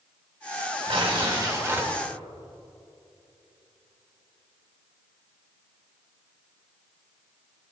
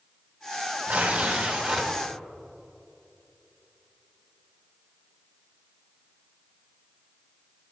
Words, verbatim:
(no speech)